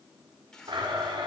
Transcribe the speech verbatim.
(no speech)